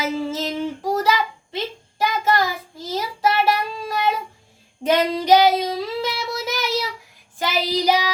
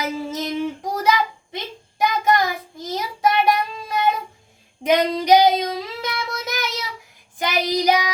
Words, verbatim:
മഞ്ഞിൻ പുതപ്പിട്ട കാശ്മീർ തടങ്ങളും ഗംഗയും യമുനയും ശൈല